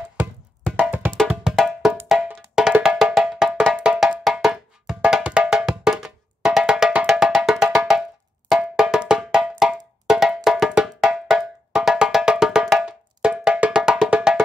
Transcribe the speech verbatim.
(no speech)